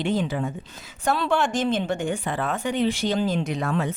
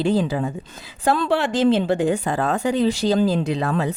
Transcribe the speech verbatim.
இது என்றானது. சம்பாத்தியம் என்பது சராசரி விஷயம் என்றில்லாமல்